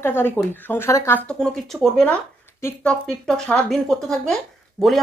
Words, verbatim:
কাজারি করি, সংসারে কাজ তো কোনো কিচ্ছু করবে না, টিকটক টিকটক সারা দিন করতে থাকবে বলি